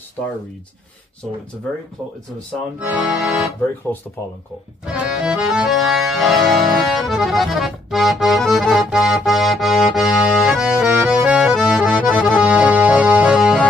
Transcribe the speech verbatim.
star reeds. So it's a very close, it's a sound very close to Poulenco.